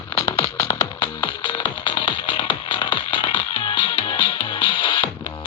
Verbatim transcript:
(no speech)